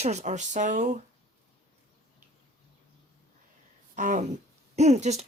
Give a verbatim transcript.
are so um, just